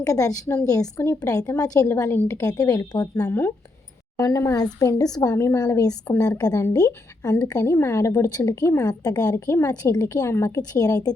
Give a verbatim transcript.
ఇంకా దర్శనం చేసుకుని ఇప్పుడైతే మా చెల్లి వాళ్ళ ఇంటికి అయితే వెళ్ళిపోతున్నాము. మొన్న మా హస్బెండ్ స్వామి మాల వేసుకున్నారు కదండి, అందుకని మా ఆడబడుచులకి, మా అత్తగారికి, మా చెల్లికి, అమ్మకి చీర అయితే